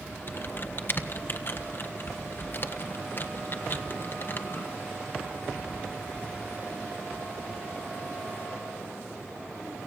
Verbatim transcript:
(no speech)